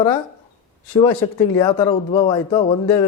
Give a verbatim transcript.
ಶಿವಶಕ್ತಿಗಳು ಯಾವ ಥರ ಉದ್ಭವ ಆಯಿತೋ ಒಂದೇ